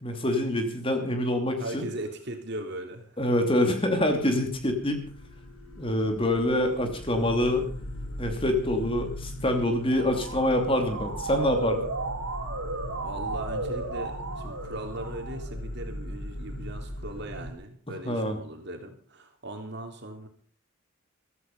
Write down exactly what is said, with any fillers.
mesajın iletildiğinden emin olmak için. Herkese etiketliyor böyle. Evet evet, herkese etiketleyip böyle açıklamalı, nefret dolu, sistem dolu bir açıklama yapardım ben. Sen ne yapardın? Vallahi öncelikle şimdi kurallar öyleyse bir derim, yapacağınız kurala yani. Böyle işim olur derim. Ondan sonra